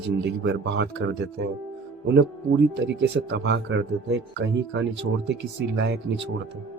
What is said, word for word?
जिंदगी बर्बाद कर देते हैं, उन्हें पूरी तरीके से तबाह कर देते हैं, कहीं का नहीं छोड़ते, किसी लायक नहीं छोड़ते।